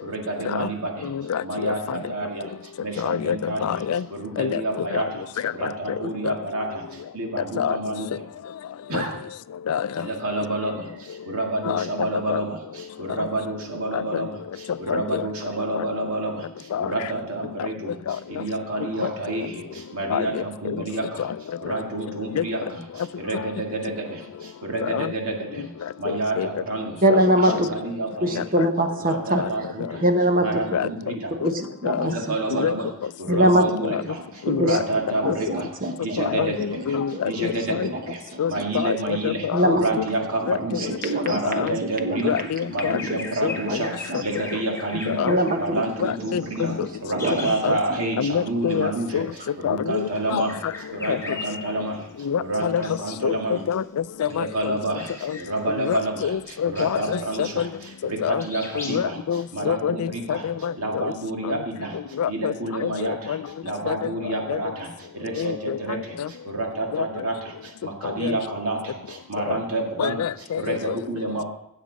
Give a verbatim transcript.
Regatalibade, Ratia Mayanta Garia, Falepo, Sataya Mesuantali, Dabaya, Rubelia Electric Rakaturia Barata, Libaruka Manuka, Elekalabalaba, Rabado Shabalabalaba, Rabado Shabalabalaba, Rabado Shabalabalabalaba, Ratata Pareto, Iliakaria Tai, Mariata Pumiriaka, Ratu Tumbriaka, Regadegade, Regadegade, Mayata Tangus, Yana namatu Shakalia Payata, kushikula basata. Ratata Bruta, Yana namatu Maranta Brita, kushikula basata. Elekalabalaba, Yana namatu Rababulaka, kushikula Ratata Breka, basata. Dijagadegade, Dijagadegade, Maile Maile, Yana namatu Ratia Kapaduse, kushikula basata. Arante Brila, Marusha Pratusha, Legadia Yana Kaliata, namatu Malantu Tubria, Ratatata, Hey Shatu de Malusha, Rakantalama, Rakantalama, Rakantalama, Elekalaba, Rabalabalaba, Ratatarusha, Rikatia Katika, Malakumbrika, Lavanturia Ika, Ilekule Mayata, Lavaduria Brata, Retetetrete, Ratatatrata, Makadia Kalata, Maranta Bruna, Reverulema.